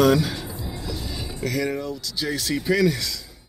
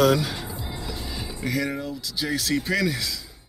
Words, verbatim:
We're headed over to J C Penney's.